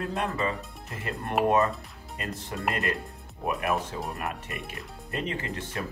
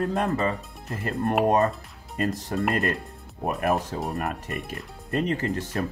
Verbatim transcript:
Remember to hit more and submit it, or else it will not take it. Then you can just simply